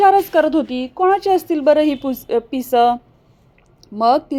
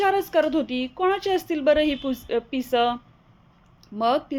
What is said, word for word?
विचारच करत होती, कोणाची असतील बरं ही पुस पिसं. मग ती